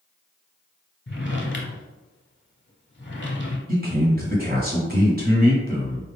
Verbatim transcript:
He came to the castle gate to meet them.